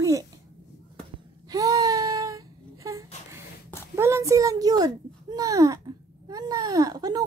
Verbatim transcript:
Ha. Balansi lang yun. Na. Ana. Kano